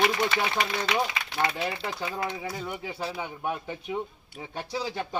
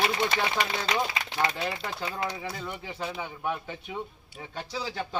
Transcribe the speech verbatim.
ఊరికి చేస్తారు లేదో మా డైరెక్టర్ చంద్రబాబు కానీ లోకేష్ అని నాకు బాగా టచ్. నేను ఖచ్చితంగా చెప్తాను.